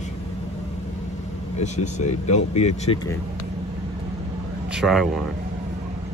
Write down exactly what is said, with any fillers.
It should say, don't be a chicken, try one.